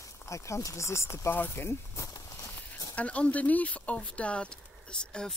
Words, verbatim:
I can't resist the bargain. And underneath of that uh,